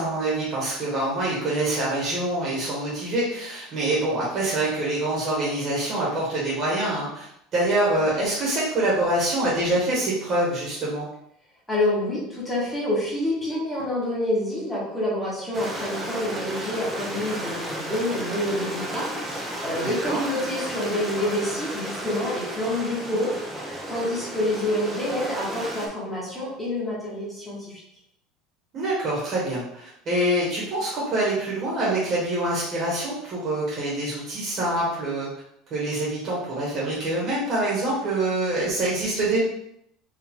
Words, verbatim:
à mon avis, parce que, bah, au moins, ils connaissent la région et ils sont motivés. Mais bon, après, c'est vrai que les grandes organisations apportent des moyens, hein. D'ailleurs, heu, est-ce que cette collaboration a déjà fait ses preuves, justement? Alors oui, tout à fait. Aux Philippines et en Indonésie, la collaboration entre écoles et O N G a permis de bons de bons résultats. Euh, les D'accord. communautés surveillent les sites justement et plantent du coraux, tandis que les O N G, elles, apportent la formation et le matériel scientifique. D'accord, très bien. Et tu penses qu'on peut aller plus loin avec la bio-inspiration pour, heu, créer des outils simples, heu, que les habitants pourraient fabriquer eux-mêmes, par exemple, heu, ça existe déjà?